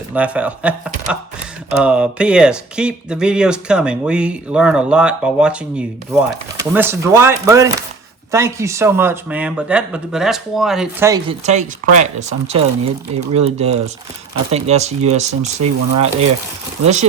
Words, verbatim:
Laugh out loud. uh, P S Keep the videos coming. We learn a lot by watching you, Dwight. Well, Mister Dwight, buddy, thank you so much, man. But that, but, but that's what it takes. It takes practice. I'm telling you, it, it really does. I think that's the U S M C one right there. Let's just